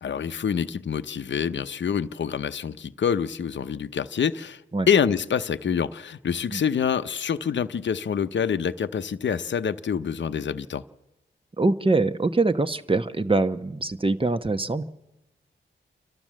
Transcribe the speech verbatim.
Alors, il faut une équipe motivée, bien sûr, une programmation qui colle aussi aux envies du quartier Ouais. et un espace accueillant. Le succès vient surtout de l'implication locale et de la capacité à s'adapter aux besoins des habitants. OK, OK, d'accord, super et bah, c'était hyper intéressant.